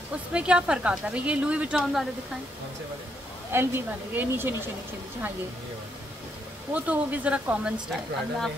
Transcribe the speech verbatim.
उसमें क्या फ़र्क आता है? ये लुई विटॉन वाले दिखाएं, एल वी वाले, ये नीचे नीचे नीचे नीचे, हाँ ये वो तो होगी ज़रा कॉमन स्टाइल। अब मैं